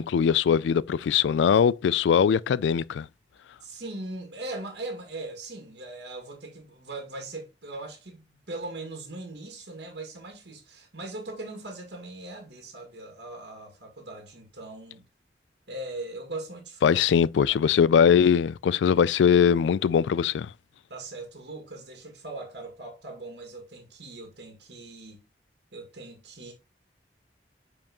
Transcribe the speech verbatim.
Inclui a sua vida profissional, pessoal e acadêmica. Sim, é, ma- é, ma- é, sim, é, eu vou ter que, vai, vai ser, eu acho que pelo menos no início, né, vai ser mais difícil. Mas eu tô querendo fazer também E A D, sabe, a, a- a faculdade, então, é, eu gosto muito de Vai fazer. sim, poxa, você vai, com certeza vai ser muito bom para você. Tá certo, Lucas, deixa eu te falar, cara, o papo tá bom, mas eu tenho que ir, eu tenho que, eu tenho que